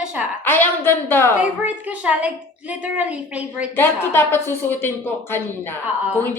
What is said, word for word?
siya. Ay, ang ganda. Favorite ko siya. Like, literally, favorite ko siya. Ganito dapat susuotin ko kanina. Uh-oh. Kung hindi